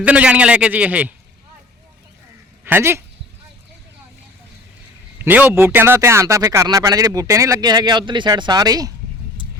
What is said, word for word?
ਕਿੱਧਰ ਨੂੰ ਜਾਣੀਆਂ ਲੈ ਕੇ ਜੀ ਇਹ? ਹਾਂਜੀ ਨਹੀਂ ਉਹ ਬੂਟਿਆਂ ਦਾ ਧਿਆਨ ਤਾਂ ਫਿਰ ਕਰਨਾ ਪੈਣਾ, ਜਿਹੜੇ ਬੂਟੇ ਨਹੀਂ ਲੱਗੇ ਹੈਗੇ ਉਧਰਲੀ ਸਾਈਡ ਸਾਰੇ